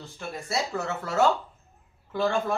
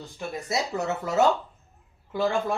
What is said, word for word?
দুষ্ট গেছে chlorofluoro chlorofluoro